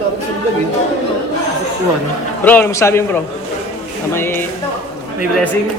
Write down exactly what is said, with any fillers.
Bro, ano masabi mo bro? May, may blessing?